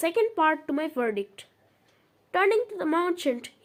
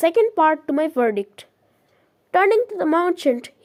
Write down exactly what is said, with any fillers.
second part to my verdict. Turning to the merchant,